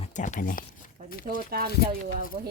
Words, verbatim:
จับไปไหนพอดีโทษตามเจ้าอยู่